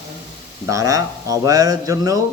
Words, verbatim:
দ্বারা অভয়ের জন্যও